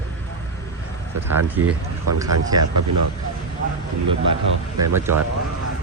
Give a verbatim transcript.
สถานที่ค่อนข้างแคบครับพี่น้องรถมาเท่าไหนมาจอด